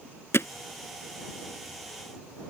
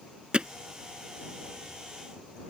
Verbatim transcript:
(no speech)